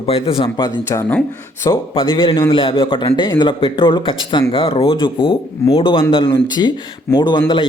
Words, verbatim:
రూపాయలు అయితే సంపాదించాను. సో పదివేల ఎనిమిది వందల యాభై ఒకటి అంటే ఇందులో పెట్రోల్ ఖచ్చితంగా రోజుకు మూడు వందల నుంచి మూడు వందల